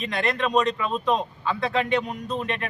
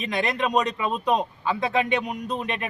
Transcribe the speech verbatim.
ఈ నరేంద్ర మోడీ ప్రభుత్వం అంతకంటే ముందు ఉండేట